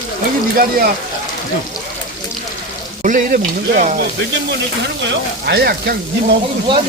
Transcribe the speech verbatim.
여기 미갈이야. 원래 이래 먹는 거야. 몇 년만 이렇게 하는 거예요? 아니야, 그냥 니 먹고 좋아하는